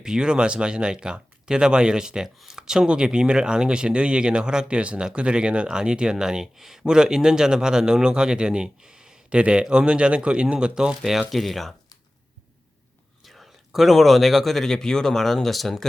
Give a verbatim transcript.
비유로 말씀하시나이까? 대답하여 이르시되 천국의 비밀을 아는 것이 너희에게는 허락되었으나 그들에게는 아니 되었나니 무려 있는 자는 받아 넉넉하게 되니 되되 없는 자는 그 있는 것도 빼앗기리라. 그러므로 내가 그들에게 비유로 말하는 것은